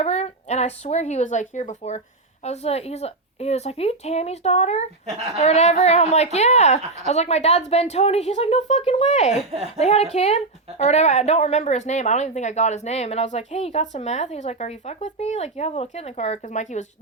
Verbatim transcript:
And I swear he was, like, here before. I was like, he's like, he was like, are you Tammy's daughter? Or whatever. And I'm like, yeah. I was like, my dad's Ben Tony. He's like, no fucking way. They had a kid? Or whatever. I don't remember his name. I don't even think I got his name. And I was like, hey, you got some meth? He's like, are you fuck with me? Like, you have a little kid in the car. Because Mikey was